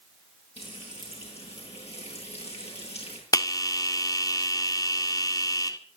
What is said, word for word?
(no speech)